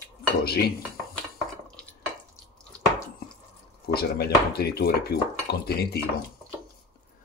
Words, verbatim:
così. Può usare meglio un contenitore più contenitivo.